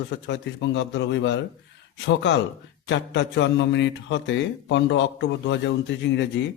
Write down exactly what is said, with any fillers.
চোদ্দশো ছয়ত্রিশ বঙ্গাব্দ রবিবার সকাল চারটা চুয়ান্ন মিনিট হতে পনেরো অক্টোবর দু হাজার উনত্রিশ ইংরেজি